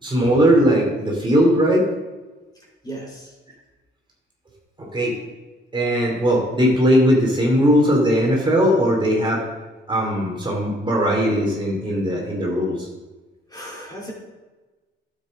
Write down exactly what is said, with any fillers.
Smaller like the field, right? Yes. Okay. And well, they play with the same rules as the N F L, or they have um some varieties in in the in the rules. That's a